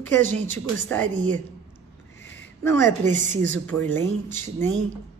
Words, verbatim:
o que a gente gostaria. Não é preciso pôr lente, nem